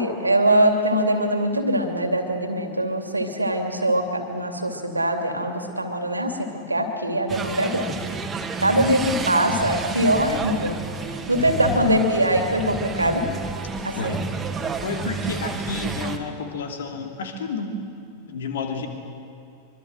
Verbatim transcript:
Ela tem uma demanda muito grande, né? Eu não sei se ela é só na sua cidade, na nossa Camalense, que é aqui. Mas a gente passa, e a população, acho que não, de modo geral.